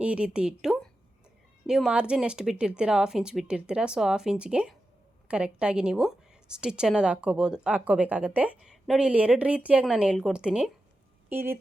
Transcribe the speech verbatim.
ಈ ರೀತಿ ಇಟ್ಟು ನೀವು ಮಾರ್ಜಿನ್ ಎಷ್ಟು ಬಿಟ್ಟಿರ್ತೀರಾ, ಹಾಫ್ ಇಂಚ್ ಬಿಟ್ಟಿರ್ತೀರಾ, ಸೊ ಹಾಫ್ ಇಂಚ್ಗೆ ಕರೆಕ್ಟಾಗಿ ನೀವು ಸ್ಟಿಚ್ ಅನ್ನೋದು ಹಾಕ್ಕೋಬೋದು ಹಾಕ್ಕೋಬೇಕಾಗತ್ತೆ. ನೋಡಿ ಇಲ್ಲಿ ಎರಡು ರೀತಿಯಾಗಿ ನಾನು ಹೇಳ್ಕೊಡ್ತೀನಿ. ಈ ರೀತಿ